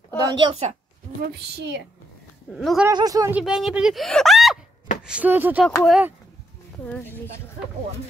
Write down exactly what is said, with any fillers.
Куда он делся? Вообще. Ну хорошо, что он тебя не придет. А! Что это такое? Подождите. Он.